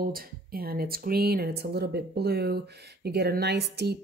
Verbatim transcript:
and it's green and it's a little bit blue. You get a nice deep